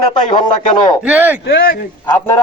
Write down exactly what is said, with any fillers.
নেতাই হন না কেন, আপনারা